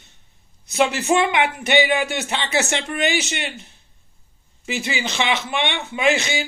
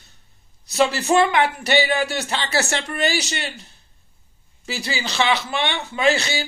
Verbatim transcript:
So before Matan Torah, there was taka separation between Chachma, Moichin,